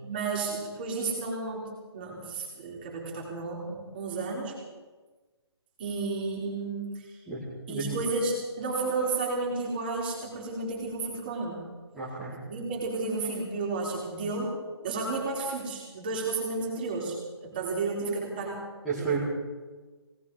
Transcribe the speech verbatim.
Mas depois disso não, não acabei por estar com uns anos e, e as coisas não foram necessariamente iguais a partir do momento em que tive um filho com ele. Okay. De repente eu tive um filho biológico dele, ele já tinha quatro filhos, de dois relacionamentos anteriores. Estás a ver, eu tive que adaptar. Esse foi